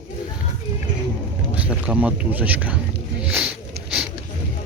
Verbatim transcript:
Ось така мотузочка.